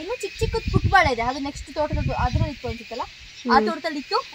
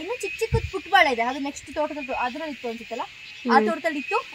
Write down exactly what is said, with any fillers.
ಇನ್ನು ಚಿಕ್ಕ ಚಿಕ್ಕ ಪುಟ್ಬಾಳೆ ಇದೆ, ಅದು ನೆಕ್ಸ್ಟ್ ತೋಟದಲ್ಲಿ ಅದ್ರಲ್ಲಿ ಇತ್ತು ಅನ್ಸುತ್ತಲ್ಲ, ಆ ತೋಟದಲ್ಲಿ ಇತ್ತು.